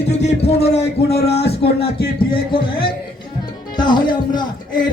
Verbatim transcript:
যদি পুনরায় কোন রাজকন্যাকে বিয়ে করে তাহলে আমরা